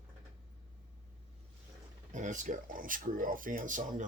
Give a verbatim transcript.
And it's got one screw off in, so I'm going